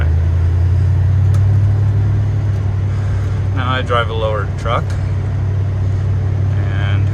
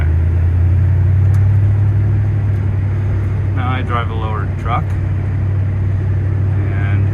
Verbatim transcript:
Now I drive a lowered truck.